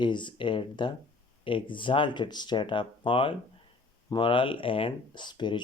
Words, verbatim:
is at the exalted state of mind, moral and spiritual.